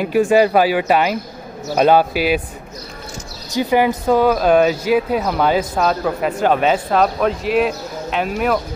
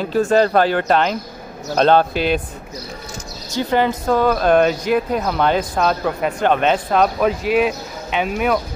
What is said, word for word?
Thank you sir for your time. अल्लाह हाफिज़। जी friends, तो ये थे हमारे साथ प्रोफेसर अवैस साहब, और ये एम ए